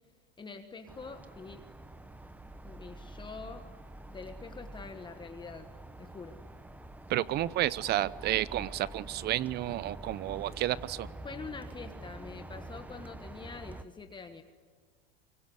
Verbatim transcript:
en el espejo y mi yo del espejo estaba en la realidad, te juro. Pero ¿cómo fue eso? O sea, eh, ¿cómo? O sea, ¿fue un sueño o cómo? ¿O a qué edad pasó? Fue en una fiesta, me pasó cuando tenía diecisiete años.